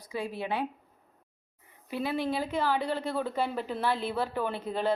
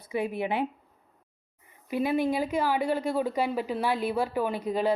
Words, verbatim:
Subscribe ചെയ്യണേ. പിന്നെ നിങ്ങൾക്ക് ആടുകൾക്ക് കൊടുക്കാൻ പറ്റുന്ന ലിവർ ടോണിക്കുകൾ,